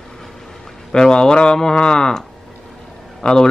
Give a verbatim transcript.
Pero ahora vamos a, a doblar.